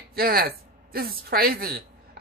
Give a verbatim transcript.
Yes, this is crazy.